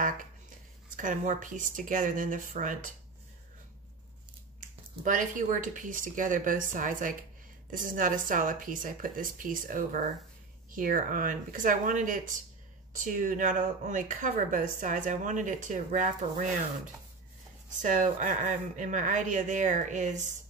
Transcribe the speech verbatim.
back. It's kind of more pieced together than the front. But if you were to piece together both sides, like this is not a solid piece, I put this piece over here on, because I wanted it to not only cover both sides, I wanted it to wrap around. So I, I'm, and my idea there is